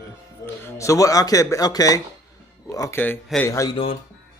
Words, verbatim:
So what? Okay, okay, okay. Hey, how you doing?